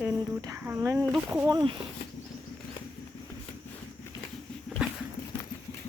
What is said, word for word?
เดินดูทางนั่นทุกคน